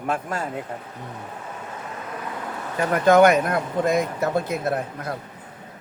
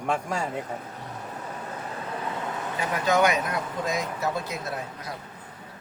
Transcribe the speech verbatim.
มากมากเลยครับจับมาจ่อไว้นะครับผู้ใดจับไปเก่งก็ได้นะครับ